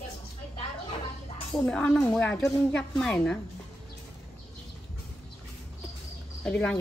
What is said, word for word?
Cô mẹ ăn nó ngồi à chút nó dắt mày nữa. Tại vì là